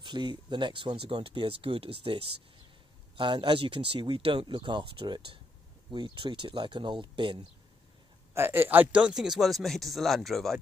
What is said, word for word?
hopefully the next ones are going to be as good as this. And as you can see, we don't look after it. We treat it like an old bin. I, I don't think it's well as made as the Land Rover. I